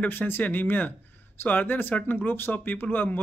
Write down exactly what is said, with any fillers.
deficiency anemia. So are there certain groups of people who are more